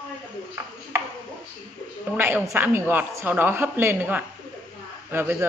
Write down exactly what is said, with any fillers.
Lúc nãy ông xã mình gọt, sau đó hấp lên đấy các bạn. Và bây giờ